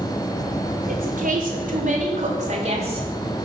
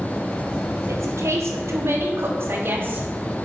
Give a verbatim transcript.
It's a case of too many cooks, I guess.